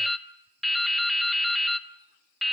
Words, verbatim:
(no speech)